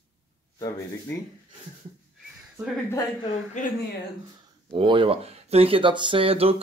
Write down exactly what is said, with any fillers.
Dat weet ik niet. Terugdenken ook er niet in. Oh ja, vind je dat zij het ook